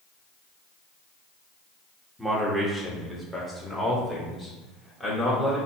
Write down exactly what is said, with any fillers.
Moderation is best in all things, and not letting